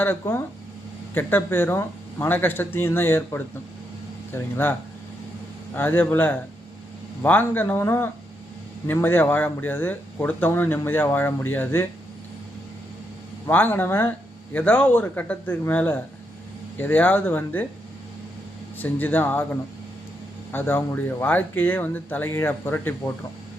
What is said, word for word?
எல்லாருக்கும் கெட்ட பேரும் மன கஷ்டத்தையும் தான் ஏற்படுத்தும். சரிங்களா? அதே போல் வாங்கினவனும் நிம்மதியாக வாழ முடியாது, கொடுத்தவனும் நிம்மதியாக வாழ முடியாது. வாங்கினவன் ஏதோ ஒரு கட்டத்துக்கு மேலே எதையாவது வந்து செஞ்சு தான் ஆகணும். அது அவங்களுடைய வாழ்க்கையே வந்து தலைகீழாக புரட்டி போட்டுரும்.